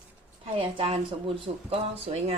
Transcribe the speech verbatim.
ไพ่อาจารย์สมบูรณ์สุขก็สวยงาม